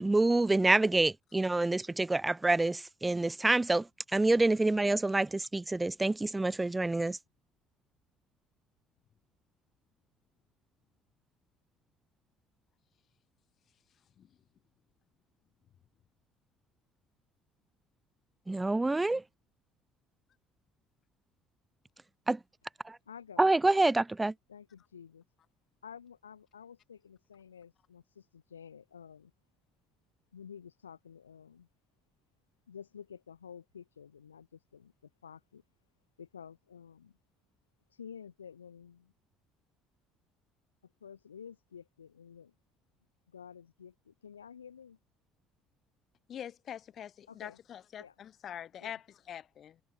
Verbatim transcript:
move and navigate, you know, in this particular apparatus in this time. So I'm yielding if anybody else would like to speak to this. Thank you so much for joining us. No one? I, I okay, go ahead, Doctor Pat. Thank you, Jesus. I, I, I was thinking the same as my sister Janet um, when he was talking. Um, just look at the whole picture and not just the, the prophet, because um, tends that when a person is gifted and that God is gifted. Can y'all hear me? Yes, Pastor Patsy, okay. Doctor Patsy, I, I'm sorry. The app is apping.